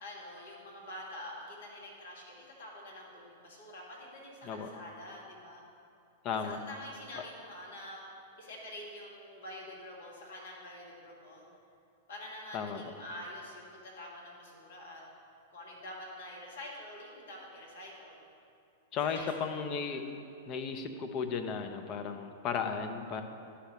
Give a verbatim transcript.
Ano, yung mga bata makita nila yung trash can itatapon na lang dun yung basura pati na din sa Opo. kalsada, 'di ba? Tama. Saka tama yung sinabi A mo nga na i-separate yung biodegradable saka non-biodegradable para naman Tama maging po. maayos yung pagtatapon ng basura at kung ano yung dapat na i-recycle, yun yung dapat i-recycle. Tsaka isa Kasi pang nai naiisip ko po diyan na ano, parang paraan pa